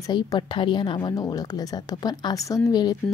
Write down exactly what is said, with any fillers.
पठारिया नावानं ओळखलं जातं. पण आसन वेळेत